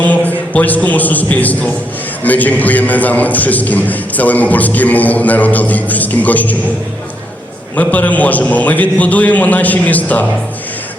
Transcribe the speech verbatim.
pольskому suspieństwu. My dziękujemy Wam wszystkim, całemu polskiemu narodowi, wszystkim gościom. Ми переможемо, ми відбудуємо наші міста.